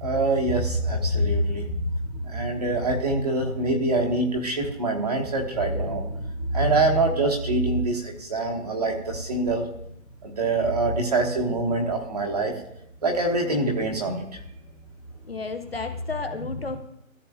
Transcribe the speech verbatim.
Uh, yes, absolutely. And uh, I think uh, maybe I need to shift my mindset right now. And I am not just treating this exam uh, like the single, the uh, decisive moment of my life. Like everything depends on it. Yes, that's the root of